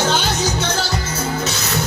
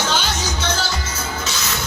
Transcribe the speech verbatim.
(no speech)